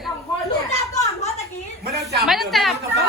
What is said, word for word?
ของคนรู้จักก่อนเพราะตะกี้ไม่ต้องจับไม่ต้องจับ